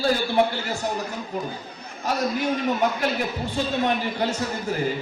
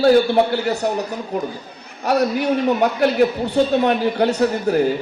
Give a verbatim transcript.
ಇವತ್ತು ಮಕ್ಕಳಿಗೆ ಸವಲತ್ತನ್ನು ಕೊಡುದು. ಆದರೆ ನೀವು ನಿಮ್ಮ ಮಕ್ಕಳಿಗೆ ಪುರುಷೋತ್ತಮ ನೀವು ಕಲಿಸದಿದ್ದರೆ